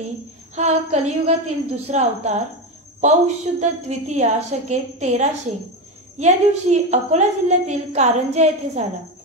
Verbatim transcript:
हा कलियुगातील दुसरा अवतार पौष शुद्ध द्वितीया शके तेराशे या दिवशी अकोला जिल्ह्यातील कारंजा येथे झाला।